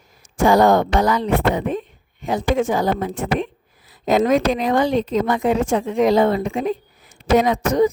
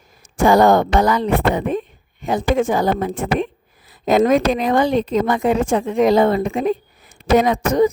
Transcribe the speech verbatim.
చాలా బలాన్ని ఇస్తుంది, హెల్త్కి చాలా మంచిది. ఎన్వి తినేవాళ్ళు ఈ కీమా కర్రీ చక్కగా ఇలా వండుకొని తినచ్చు.